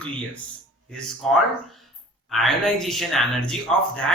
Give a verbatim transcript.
nucleus is called ionization energy of that